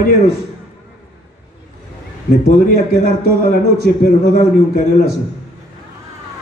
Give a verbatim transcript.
Compañeros, me podría quedar toda la noche, pero no he dado ni un canelazo.